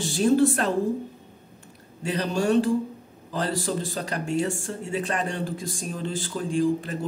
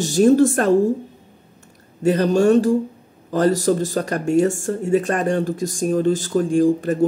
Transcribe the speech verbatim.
ungindo Saul, derramando óleo sobre sua cabeça e declarando que o Senhor o escolheu para